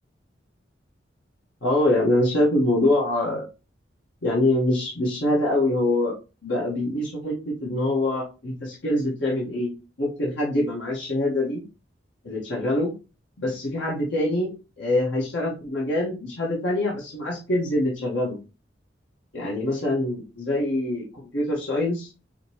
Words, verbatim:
اه يعني انا شايف الموضوع آه، يعني مش بالشهاده قوي. هو بقى بيقيسوا حته ان هو انت سكيلز بتعمل ايه. ممكن حد يبقى معاه الشهاده دي اللي تشغله، بس في حد تاني آه، هيشتغل في المجال بشهاده تانيه بس معاه سكيلز اللي تشغله. يعني مثلا زي كمبيوتر ساينس،